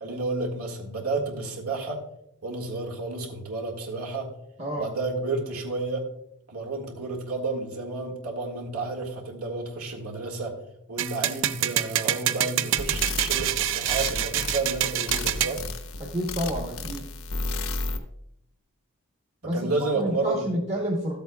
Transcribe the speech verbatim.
خليني اقول لك مثلا بدأت بالسباحة وانا صغير خالص، كنت بلعب سباحة. اه. بعدها كبرت شوية، اتمرنت كرة قدم زي ما طبعا ما انت عارف، هتبدأ بقى تخش المدرسة واللعيب آه، هو بقى اللي بيخش يتشهر في الصحاب، انت اكيد فاهم اللي انا بقوله صح؟ اكيد طبعا اكيد. بس فكان لازم طبعا ما ينفعش اتمرن. نتكلم في